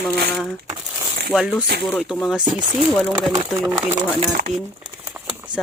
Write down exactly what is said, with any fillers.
Mga walo siguro itong mga sisi. Walong ganito yung kinuha natin.